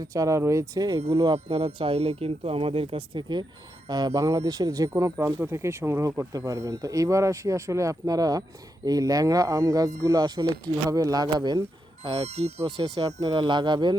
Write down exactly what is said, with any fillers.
চারা রয়েছে, এগুলো আপনারা চাইলে কিন্তু আমাদের কাছ থেকে বাংলাদেশের যে কোনো প্রান্ত থেকে সংগ্রহ করতে পারবেন। তো এইবার আসি আসলে আপনারা এই ল্যাংড়া আম গাছগুলো আসলে কিভাবে লাগাবেন, কি প্রসেসে আপনারা লাগাবেন